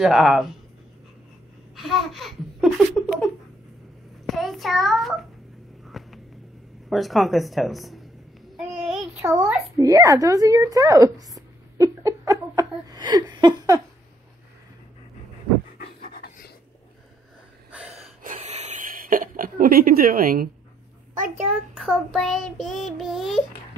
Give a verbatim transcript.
job. Where's Conka's toes? Toes? Yeah, those are your toes. What are you doing? I just call baby.